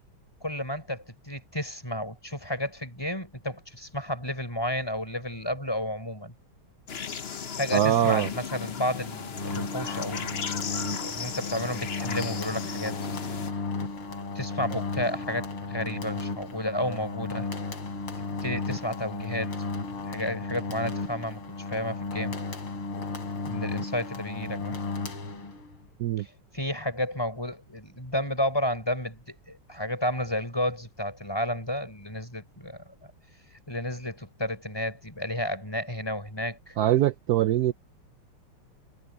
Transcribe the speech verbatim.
كل ما انت بتبتدي تسمع وتشوف حاجات في الجيم انت ما كنتش بتسمعها بليفل معين او الليفل اللي قبله او عموما. فجأة آه. تسمع مثلا بعض الوحوش او اللي انت بتعملهم بيتكلموا وبيقولوا لك حاجات، تسمع بكاء حاجات غريبة مش موجودة او موجودة، تبتدي تسمع توجيهات حاجات حاجات معينة تفهمها ما كنتش فاهمها في الجيم من الانسايت اللي بيجيلك ده. في حاجات موجودة، الدم ده عبارة عن دم حاجات عاملة زي الجودز بتاعت العالم ده اللي نزلت اللي نزلت وابتدت ان هي يبقى ليها ابناء هنا وهناك. عايزك توريني